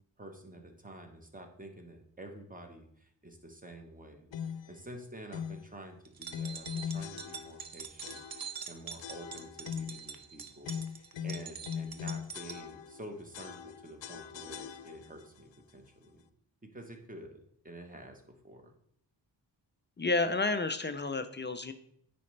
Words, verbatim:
person at a time and stop thinking that everybody is the same way. And since then, I've been trying to do that. I've been trying to be more patient and more open to meeting with people and, and not being so discernible to the point to where it hurts me potentially. Because it could, and it has before. Yeah, and I understand how that feels. You